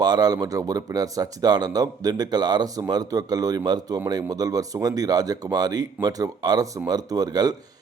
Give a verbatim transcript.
பாராளுமன்ற உறுப்பினர் சச்சிதானந்தம், திண்டுக்கல் அரசு மருத்துவக் கல்லூரி மருத்துவமனை முதல்வர் சுகந்தி ராஜகுமாரி மற்றும் அரசு மருத்துவர்கள்